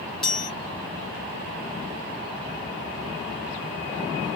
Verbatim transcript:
(no speech)